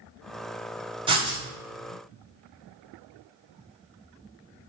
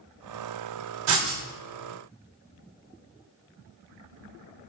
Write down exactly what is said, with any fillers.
(no speech)